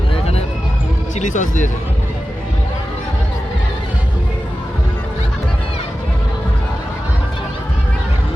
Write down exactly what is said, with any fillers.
এখানে chilli sauce দিয়েছে।